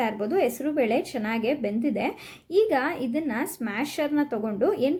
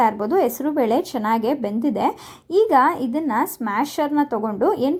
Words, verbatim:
ಇರ್ಬೋದು ಹೆಸರು ಬೇಳೆ ಚೆನ್ನಾಗಿ ಬೆಂದಿದೆ. ಈಗ ಇದನ್ನು ಸ್ಮ್ಯಾಶರ್ನ ತೊಗೊಂಡು ಏನು